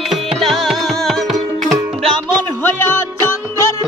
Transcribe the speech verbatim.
ব্রাহ্মণ হইয়া চন্দ্রের